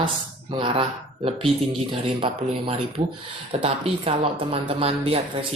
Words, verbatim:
mengarah lebih tinggi dari empat puluh lima ribu. Tetapi kalau teman-teman lihat resiko